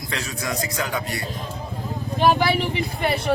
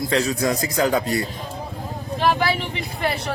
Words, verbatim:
Fait jeudi, c'est qui ça le tapis? Travail nous vite faire.